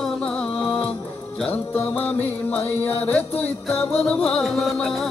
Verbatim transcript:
জানতাম আমি মাইয়া রে তুই তেমন ভালো না।